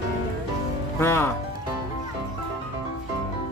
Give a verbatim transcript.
हाँ